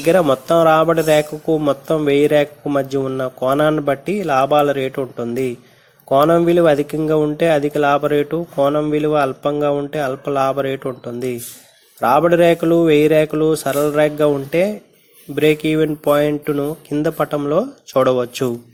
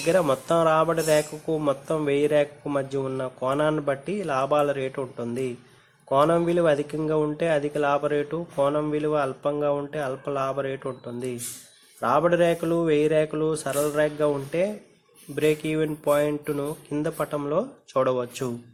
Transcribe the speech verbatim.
దగ్గర మొత్తం రాబడి రేఖకు మొత్తం వ్యయ రేఖకు మధ్య ఉన్న కోణాన్ని బట్టి లాభాల రేటు ఉంటుంది. కోణం విలువ అధికంగా ఉంటే అధిక లాభ రేటు, కోణం విలువ అల్పంగా ఉంటే అల్ప లాభ రేటు ఉంటుంది. రాబడి రేఖలు వ్యయ రేఖలు సరళ రేఖగా ఉంటే బ్రేక్ ఈవెన్ పాయింట్ను కింద పటంలో చూడవచ్చు.